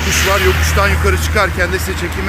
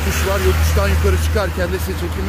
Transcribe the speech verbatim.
Kuş var, yokuştan yukarı çıkarken de size çekim